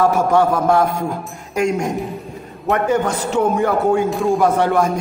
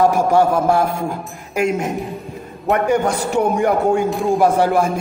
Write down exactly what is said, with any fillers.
up above amafu. Amen. Whatever storm you are going through, bazalwane,